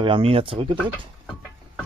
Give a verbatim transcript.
Wir haben ihn ja zurückgedrückt.